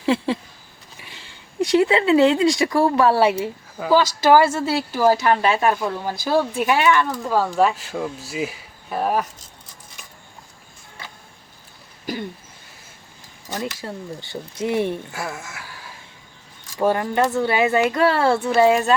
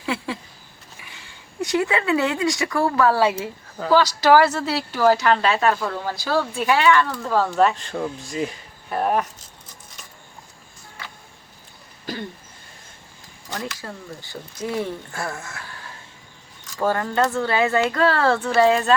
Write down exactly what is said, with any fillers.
শীতের দিনে এই জিনিসটা খুব ভালো লাগে, কষ্ট হয় যদি একটু হয় ঠান্ডায়, তারপরও মানে সবজি খায় আনন্দ পাওয়া যায়। সবজি হ্যাঁ অনেক সুন্দর সবজি, পরান্ডা জুড়ায় যায় গো, জুড়ায় যায়।